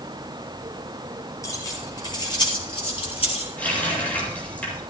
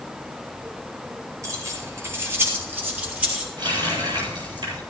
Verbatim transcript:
(no speech)